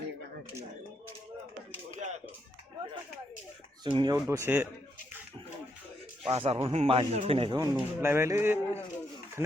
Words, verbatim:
जोंनियाव दसे बाजारावनो मागि फैनायखौ नुलायबायलै